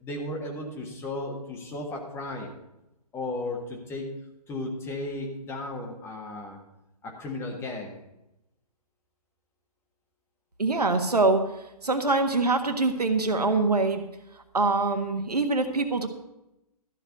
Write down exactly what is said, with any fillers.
they were able to solve to solve a crime or to take to take down a, a criminal gang. Yeah, so sometimes you have to do things your own way, um, even if people